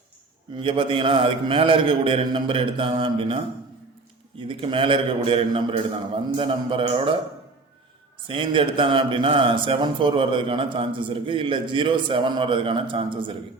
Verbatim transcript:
இங்கே பார்த்தீங்கன்னா அதுக்கு மேலே இருக்கக்கூடிய ரெண்டு நம்பர் எடுத்தாங்க அப்படின்னா இதுக்கு மேலே இருக்கக்கூடிய ரெண்டு நம்பர் எடுத்தாங்க, வந்த நம்பரோட சேர்ந்து எடுத்தாங்க அப்படின்னா செவன் ஃபோர் வர்றதுக்கான சான்சஸ் இருக்குது, இல்லை ஜீரோ செவன் வர்றதுக்கான சான்சஸ் இருக்குது.